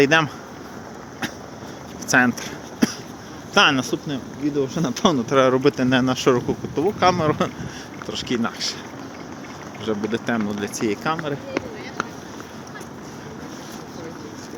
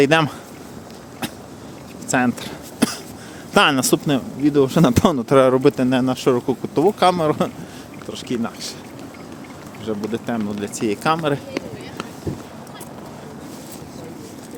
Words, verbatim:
Йдемо в центр. Так, наступне відео вже, напевно, треба робити не на ширококутову камеру, трошки інакше. Вже буде темно для цієї камери.